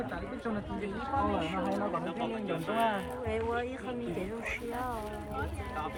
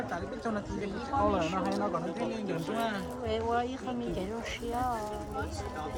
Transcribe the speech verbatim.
打的被中了，直接高了，那还有那个那天天严重啊。喂，我以后你这种事啊。